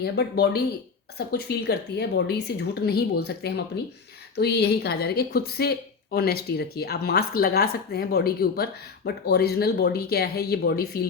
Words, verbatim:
है, but body सब कुछ फील करती है, बॉडी से झूठ नहीं बोल सकते हम अपनी। तो ये यही कहा जा रहा है कि खुद से ऑनेस्टी रखिए। आप मास्क लगा सकते हैं बॉडी के ऊपर, बट ओरिजिनल बॉडी क्या है ये बॉडी फील